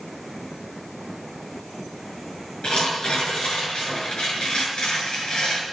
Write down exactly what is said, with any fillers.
(no speech)